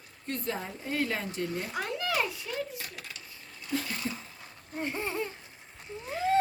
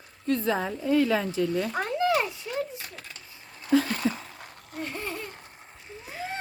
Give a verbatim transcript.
Güzel, eğlenceli. Anne şöyle düşün.